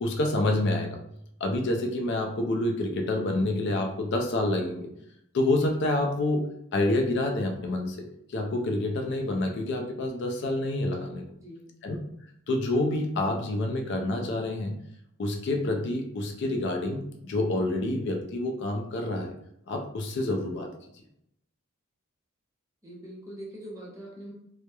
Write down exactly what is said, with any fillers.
उसका समझ में आएगा। अभी जैसे कि मैं आपको बोलूँ एक क्रिकेटर बनने के लिए आपको दस साल लगेंगे, तो हो सकता है आप वो आइडिया गिरा दें अपने मन से कि आपको क्रिकेटर नहीं बनना क्योंकि आपके पास दस साल नहीं है लगाने को, जी। है ना? तो जो भी आप जीवन में करना चाह रहे हैं, उसके प्रति, उसके रिगार्डिंग जो ऑलरेडी व्यक्ति वो काम कर रहा है, आप उससे ज़रूर बात कीजिए। जी, बिल्कुल देखिए जो बातें आपने